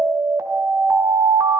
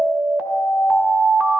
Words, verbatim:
(no speech)